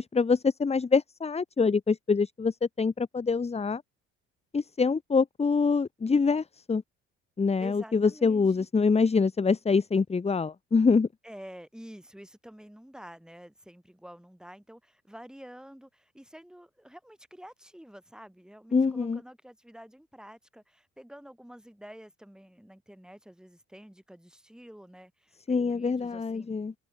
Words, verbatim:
pra você ser mais versátil ali com as coisas que você tem pra poder usar e ser um pouco diverso, né, o que você usa, Exatamente. senão imagina, você vai sair sempre igual. É, isso, isso também não dá, né, sempre igual não dá, então variando e sendo realmente criativa, sabe, realmente Uhum. colocando a criatividade em prática, pegando algumas ideias também na internet, às vezes tem dica de estilo, né, tem Sim, é vídeos assim verdade.